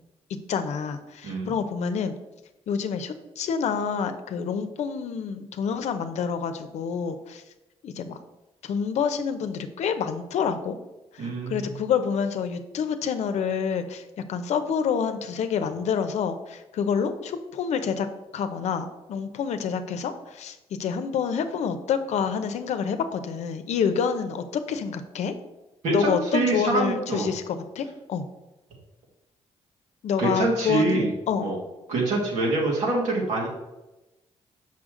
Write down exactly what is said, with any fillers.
있잖아. 그런 거 음, 보면은 요즘에 쇼츠나 그 롱폼 동영상 만들어가지고 이제 막 돈 버시는 분들이 꽤 많더라고. 그래서 음, 그걸 보면서 유튜브 채널을 약간 서브로 한 두세 개 만들어서 그걸로 숏폼을 제작하거나 롱폼을 제작해서 이제 한번 해보면 어떨까 하는 생각을 해봤거든. 이 의견은 어떻게 생각해? 너가 어떤 괜찮지, 조언을 사람, 줄 수 있을 어, 것 같아? 어, 너가 조언을, 괜찮지, 어, 어, 괜찮지. 왜냐면 사람들이 많이